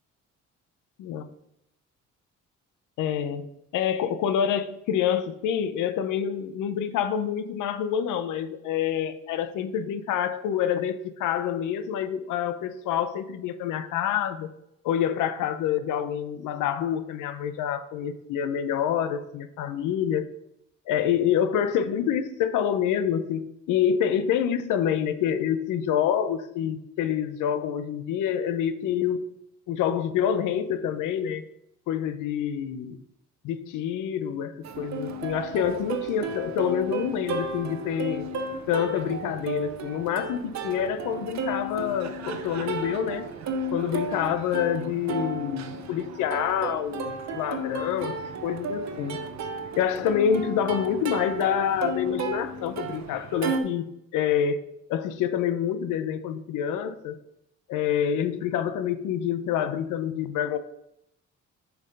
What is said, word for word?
Não. É, é, qu- quando eu era criança, assim, eu também não, não brincava muito na rua, não, mas é, era sempre brincar, tipo, era dentro de casa mesmo, mas ah, o pessoal sempre vinha para minha casa, ou ia para casa de alguém lá da rua, que a minha mãe já conhecia melhor, assim, a família. É, e, e eu percebo muito isso que você falou mesmo, assim, e tem, e tem isso também, né, que esses jogos que, que eles jogam hoje em dia é meio que o- os jogos de violência também, né, coisa de, de tiro, essas coisas assim. Eu acho que antes não tinha, pelo menos eu não lembro, assim, de ter tanta brincadeira, assim. No máximo que tinha era quando brincava, pelo menos eu, né, quando brincava de policial, de ladrão, essas coisas assim. Eu acho que também a gente usava muito mais da, da imaginação para brincar. Porque eu lembro que é, eu assistia também muito desenho quando criança. É, e a gente brincava também fingindo, sei lá, brincando de Dragon